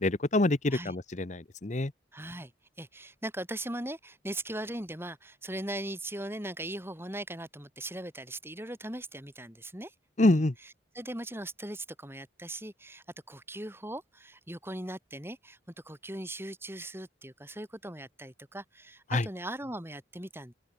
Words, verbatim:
寝ることもできるはい。かもしれないですね。はい。え、なんか私もね、寝つき悪いんで、まあ、それなりに一応ね、なんかいい方法ないかなと思って調べたりして、いろいろ試してはみたんですね。うん。うんうん。それでもちろんストレッチとかもやったし、あと呼吸法、横になってね、ほんと呼吸に集中するっていうか、そういうこともやったりとか、あはい。とね、アロマもやってみたん